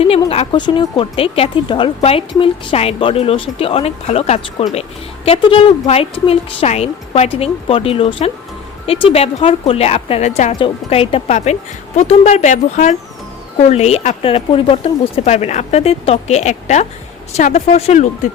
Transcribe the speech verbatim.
এবং আকর্ষণীয় করতে Cathedral white milk shine body লোশনটি অনেক ভালো কাজ করবে। Cathedral white milk shine whitening body lotion এটি ব্যবহার করলে আপনারা যা যা উপকারিতা পাবেন, প্রথমবার ব্যবহার করলেই আপনারা পরিবর্তন বুঝতে পারবেন। আপনাদের ত্বকে একটা সাদা ফর্সা লুক দিতে